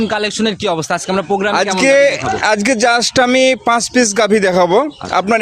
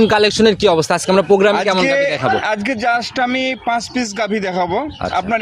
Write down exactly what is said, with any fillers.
কালেকশনের কি অবস্থা? আজকে আমরা প্রোগ্রাম আজকে আজকে জাস্ট আমি পাঁচ পিস গাভী দেখাবো আপনার